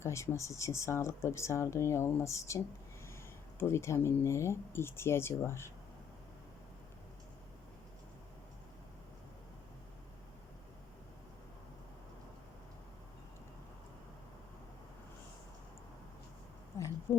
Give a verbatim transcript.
kaçması için, sağlıklı bir sardunya olması için bu vitaminlere ihtiyacı var. Yani bu